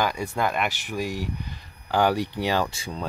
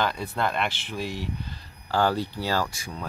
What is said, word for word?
It's not actually uh, leaking out too much.